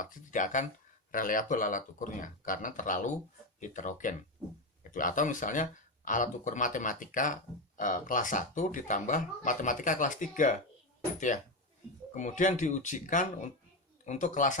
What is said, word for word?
pasti tidak akan reliable alat ukurnya karena terlalu heterogen. Itu atau misalnya alat ukur matematika eh, kelas satu ditambah matematika kelas tiga gitu ya. Kemudian diujikan untuk kelas